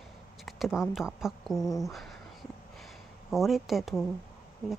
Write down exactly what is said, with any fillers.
그때 마음도 아팠고 어릴 때도